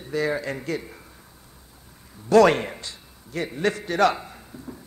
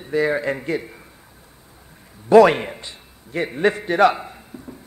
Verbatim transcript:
there and get buoyant, get lifted up